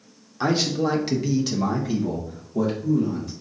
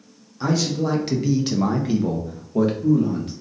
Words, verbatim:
I should like to be to my people what Uhland